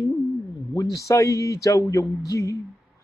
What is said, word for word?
換世就容易